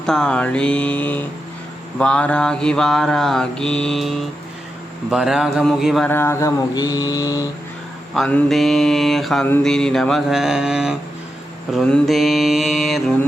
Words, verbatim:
ತಾಳಿ ವಾರಾಗಿ ವಾರಾಗಿ ವರಾಗಮುಗಿ ವರಾಗಮುಗಿ ಅಂದೇ ಹಂದಿನಿ ನಮಃ ರುಂದೇ ರುಂದೇ